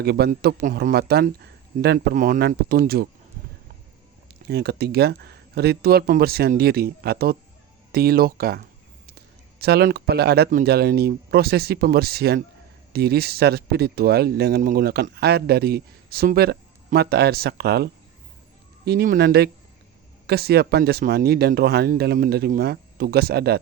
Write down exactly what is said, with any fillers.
sebagai bentuk penghormatan dan permohonan petunjuk. Yang ketiga, ritual pembersihan diri atau tiloka. Calon kepala adat menjalani prosesi pembersihan diri secara spiritual dengan menggunakan air dari sumber mata air sakral. Ini menandai kesiapan jasmani dan rohani dalam menerima tugas adat.